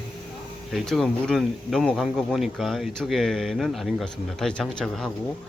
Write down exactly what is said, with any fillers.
네, 이쪽은 물은 넘어간 거 보니까 이쪽에는 아닌 것 같습니다. 다시 장착을 하고